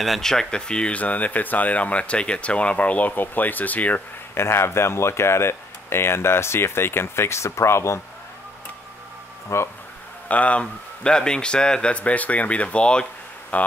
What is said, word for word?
and then check the fuse, and then if it's not it, I'm going to take it to one of our local places here and have them look at it and uh, see if they can fix the problem. Well, um, that being said, that's basically going to be the vlog.